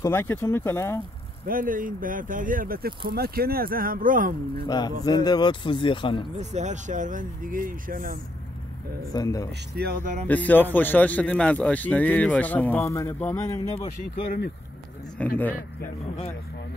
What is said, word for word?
کمکتون میکنن؟ بله این به هر تقدیر البته کمک کنه اصلا همراهمونه. زنده باد فوزیه خانم. مثل هر شهروند دیگه ایشان هم زنده باد. اشتیاق دارم. بسیار خوشحال شدیم از آشنایی با شما. با منه با منم نباشه این کارو میکنه. زنده باد.